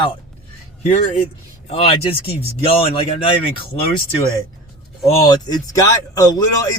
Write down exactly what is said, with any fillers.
out. Here it, oh, it just keeps going. Like I'm not even close to it. Oh, it's got a little...